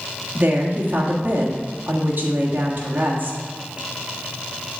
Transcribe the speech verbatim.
There he found a bed on which he lay down to rest.